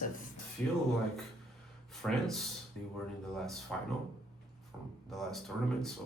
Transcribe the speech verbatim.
I feel like France, they were in the last final from the last tournament, so